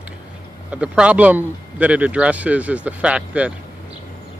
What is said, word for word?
The problem that it addresses is the fact that